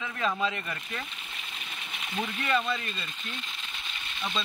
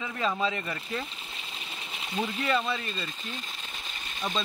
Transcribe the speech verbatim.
भी हमारे घर के, मुर्गी हमारी घर की। अब